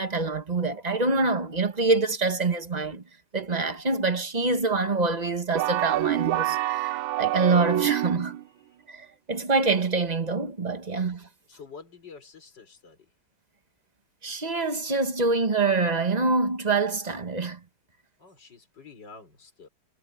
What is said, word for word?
I'll not do that. I don't want to, you know, create the stress in his mind with my actions, but she is the one who always does the drama in the house, like a lot of drama. It's quite entertaining though, but yeah. So, what did your sister study? She is just doing her, uh, you know, twelfth standard. Oh, she's pretty young still.